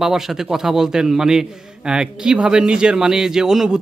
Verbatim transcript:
বাবার সাথে কথা বলতেন, মানে কিভাবে নিজের মানে যে অনুভূতি